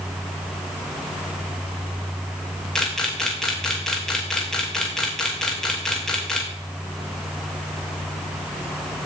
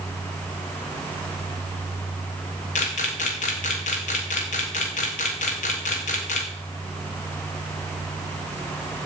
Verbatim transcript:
(no speech)